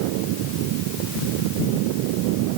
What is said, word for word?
(no speech)